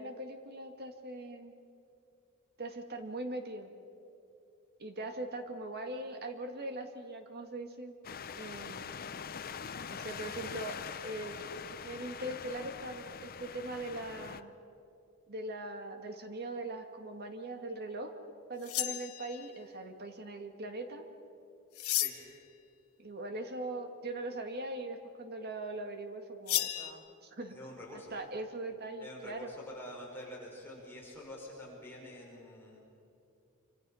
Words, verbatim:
Una película te hace, te hace estar muy metido y te hace estar como igual al borde de la silla, ¿cómo se dice? Eh, no sé, por ejemplo, eh, en Interestelar está este tema de la, de la, del sonido de las como manillas del reloj cuando están en el país, o sea, en el país, en el planeta. Sí. Igual eso yo no lo sabía y después cuando lo, lo averigué fue como, wow. Es un recurso. Hasta esos detalles, Es un claro. recurso para mantener la atención y eso lo hace también en,